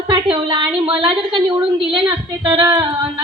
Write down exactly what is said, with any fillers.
ठेवला आणि मला जर का निवडून दिले नसते तर